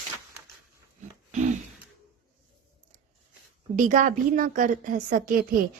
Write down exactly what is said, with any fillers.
डिगा भी न कर सके थे।